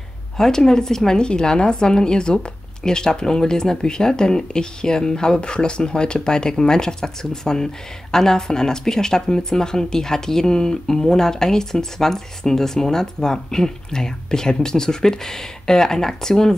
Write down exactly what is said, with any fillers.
Heute meldet sich mal nicht Ilana, sondern ihr Sub, ihr Stapel ungelesener Bücher, denn ich ähm, habe beschlossen, heute bei der Gemeinschaftsaktion von Anna, von Annas Bücherstapel mitzumachen. Die hat jeden Monat, eigentlich zum zwanzigsten des Monats, aber naja, bin ich halt ein bisschen zu spät, äh, eine Aktion,